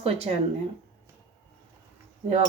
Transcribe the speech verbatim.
వచ్చాను నేను